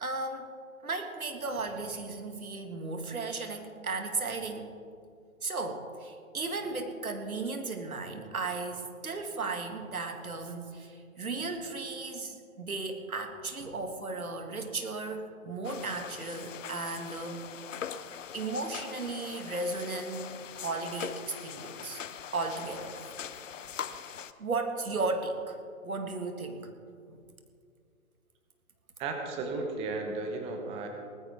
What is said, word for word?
um, might make the holiday season feel more fresh and, and exciting. So, even with convenience in mind, I still find that um, real trees they actually offer a richer, more natural, and um, emotionally resonant holiday experience altogether. What's your take? What do you think? Absolutely, and uh, you know, I